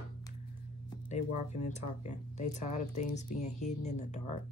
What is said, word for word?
They walking and talking. They tired of things being hidden in the dark.